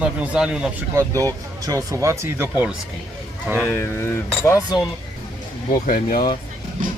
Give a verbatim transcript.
w nawiązaniu na przykład do Czechosłowacji i do Polski. Wazon Bohemia